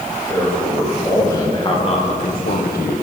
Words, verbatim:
Therefore, all men have not to conform to you,